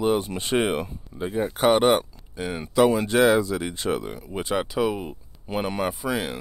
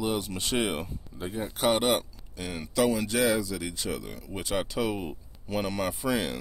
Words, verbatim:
loves Michelle. They got caught up in throwing jabs at each other, which I told one of my friends.